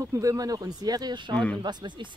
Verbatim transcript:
gucken wir immer noch in Serie schauen mhm. und was weiß ich.